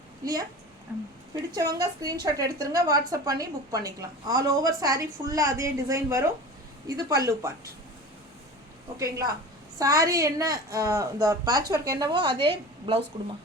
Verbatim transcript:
இல்லையா? பிடிச்சவங்க ஸ்க்ரீன்ஷாட் எடுத்துருங்க, வாட்ஸ்அப் பண்ணி புக் பண்ணிக்கலாம். ஆல் ஓவர் சாரீ ஃபுல்லாக அதே டிசைன் வரும். இது பல்லு பார்ட். ஓகேங்களா? சாரீ என்ன இந்த பேட்ச் ஒர்க் என்னவோ அதே ப்ளவுஸ் கொடுமா.